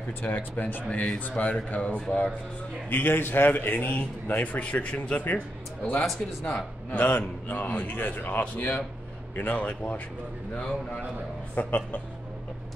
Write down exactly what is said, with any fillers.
Protects, Benchmade, Spyderco, Buck. Do you guys have any knife restrictions up here? Alaska does not. No. None. No, mm-hmm. You guys are awesome. Yep. You're not like Washington. No, not at all.